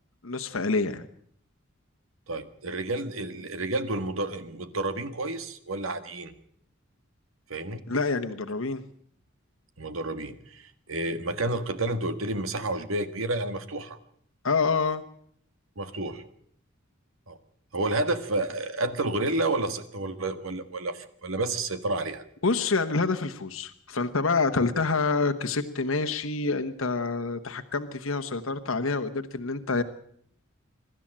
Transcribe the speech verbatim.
نصف آلية يعني. طيب الرجال الرجال دول مدر- متدربين كويس ولا عاديين؟ فاهمني؟ لا يعني مدربين. مدربين. إيه مكان القتال؟ انت قلت لي مساحه عشبيه كبيره يعني مفتوحه. اه اه آه. مفتوح. آه. هو الهدف آه، قتل الغوريلا ولا سيط- ولا ولا ولا ولا بس السيطره عليها؟ بص يعني الهدف الفوز، فانت بقى قتلتها كسبت ماشي، انت تحكمت فيها وسيطرت عليها وقدرت ان انت